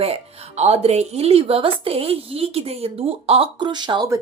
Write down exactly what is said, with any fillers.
ಆದ್ರೆ ಇಲ್ಲಿ ವ್ಯವಸ್ಥೆ ಹೀಗಿದೆ ಎಂದು ಆಕ್ರೋಶ